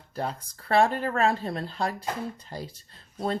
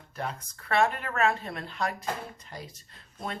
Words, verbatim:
ducks crowded around him and hugged him tight. When